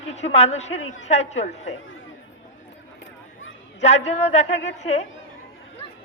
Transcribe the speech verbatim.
কিছু মানুষের ইচ্ছায় চলছে, যার জন্য দেখা গেছে